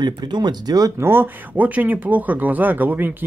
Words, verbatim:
придумать, сделать, но очень неплохо, глаза голубенькие.